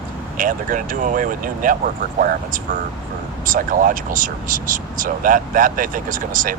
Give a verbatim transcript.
And they're going to do away with new network requirements for, for psychological services. So that, that they think is going to save